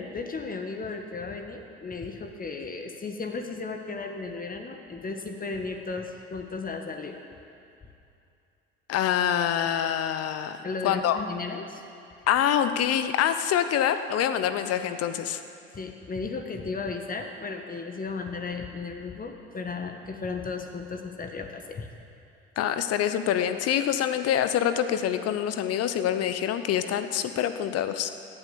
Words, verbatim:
De hecho, mi amigo, el que va a venir, me dijo que sí, siempre sí se va a quedar en el verano, entonces sí pueden ir todos juntos a salir. Ah, ¿A lo de las ¿cuándo? gasolineras? Ah, ok. Ah, ¿sí se va a quedar? Le voy a mandar mensaje entonces. Sí, me dijo que te iba a avisar, pero que les iba a mandar a- en el grupo para que fueran todos juntos a salir a pasear. Ah, estaría súper bien. Sí, justamente hace rato que salí con unos amigos, igual me dijeron que ya están súper apuntados.